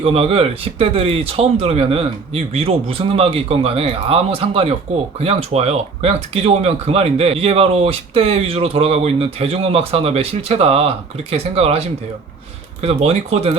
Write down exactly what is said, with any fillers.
이 음악을 십 대들이 처음 들으면은 이 위로 무슨 음악이 있건 간에 아무 상관이 없고 그냥 좋아요. 그냥 듣기 좋으면 그만인데 이게 바로 십 대 위주로 돌아가고 있는 대중음악 산업의 실체다, 그렇게 생각을 하시면 돼요. 그래서 머니코드는